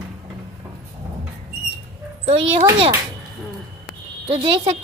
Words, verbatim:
तो ये हो गया। तो देख सकते